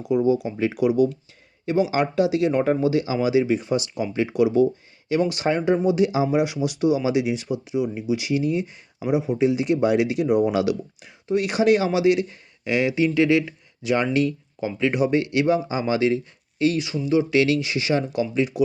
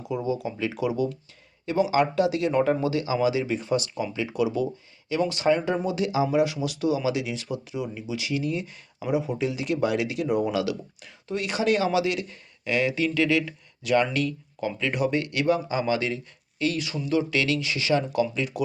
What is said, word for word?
করব কমপ্লিট করব এবং আটটা থেকে নটার মধ্যে আমাদের ব্রেকফাস্ট কমপ্লিট করব এবং সাড়ে নটার মধ্যে আমরা সমস্ত আমাদের জিনিসপত্র গুছিয়ে নিয়ে আমরা হোটেল থেকে বাইরের দিকে রওনা দেবো। তো এখানে আমাদের তিনটে ডেট জার্নি কমপ্লিট হবে এবং আমাদের এই সুন্দর ট্রেনিং সেশন কমপ্লিট